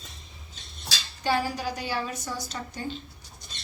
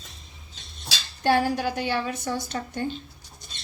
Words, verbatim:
त्यानंतर आता यावर सॉस टाकते.